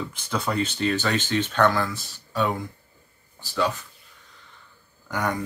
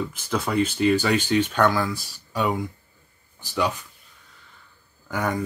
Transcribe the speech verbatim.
stuff I used to use. I used to use Poundland's own stuff, and